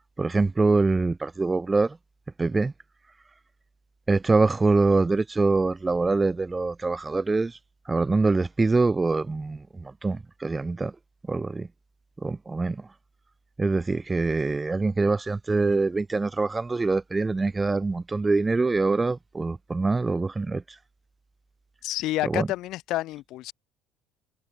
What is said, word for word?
Por ejemplo, el Partido Popular, el P P, está bajo los derechos laborales de los trabajadores, abordando el despido con un montón, casi la mitad, o algo así, o, o menos. Es decir, que alguien que llevase antes veinte años trabajando, si lo despedían le tenían que dar un montón de dinero y ahora, pues por nada, lo cogen y lo echan. Sí, Pero acá bueno, también están impulsando